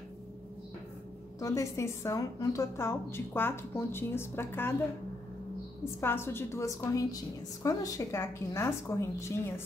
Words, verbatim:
Toda a extensão, um total de quatro pontinhos para cada espaço de duas correntinhas. Quando eu chegar aqui nas correntinhas,